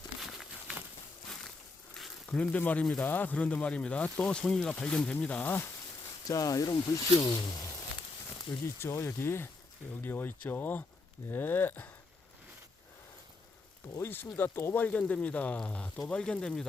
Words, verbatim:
그런데 말입니다. 그런데 말입니다. 또 송이가 발견됩니다. 자, 여러분 보십시오. 여기 있죠. 여기. 여기 어 있죠. 네. 또 있습니다. 또 발견됩니다. 또 발견됩니다.